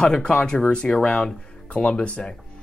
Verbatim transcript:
lot of controversy around Columbus Day.